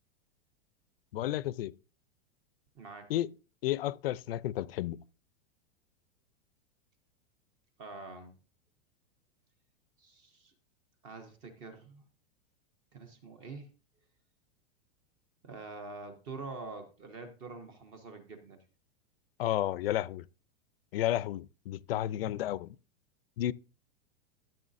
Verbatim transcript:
بقول لك يا سيف، معاك. ايه ايه اكتر سناك انت بتحبه؟ آه. عايز افتكر، كان اسمه ايه؟ آه الذرة، اللي هي الذرة المحمصة بالجبنة دي. اه يا لهوي، يا لهوي، دي بتاعه دي جامده قوي دي.